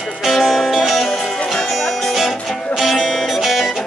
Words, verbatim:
(no speech)